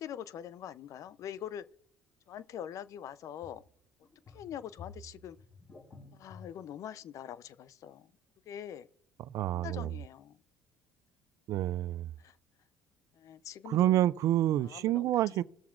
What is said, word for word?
피드백을 줘야 되는 거 아닌가요? 왜 이거를 저한테 연락이 와서 "어떻게 했냐."고 저한테 지금 "아 이건 너무하신다."라고 제가 했어요. 그게 아 한 아 달 네. 전이에요. 네. 예 지금도 그러면 그 마음을 너무 신고하신 다쳤습니다.